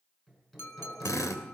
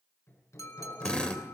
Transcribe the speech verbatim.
(no speech)